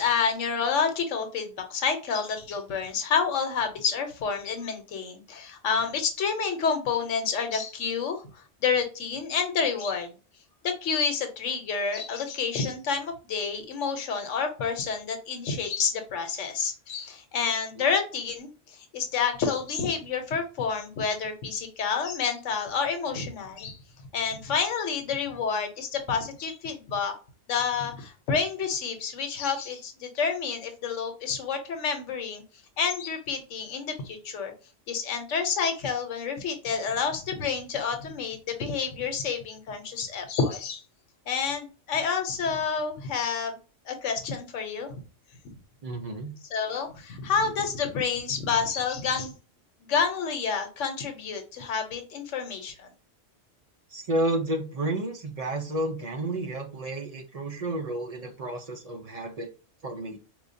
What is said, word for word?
a neurological feedback cycle that governs how all habits are formed and maintained. Um, its three main components are the cue, the routine, and the reward. The cue is a trigger, a location, time of day, emotion, or person that initiates the process. And the routine is the actual behavior performed, whether physical, mental, or emotional. And finally, the reward is the positive feedback the brain receives, which help it determine if the loop is worth remembering and repeating in the future. This entire cycle, when repeated, allows the brain to automate the behavior, saving conscious effort. And I also have a question for you. Mm-hmm. So, how does the brain's basal gang- ganglia contribute to habit information? So the brain's basal ganglia play a crucial role in the process of habit formation.